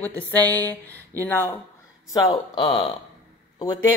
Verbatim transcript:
with the sand, you know. So uh with that